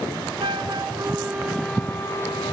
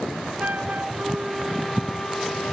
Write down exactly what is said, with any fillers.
(no speech)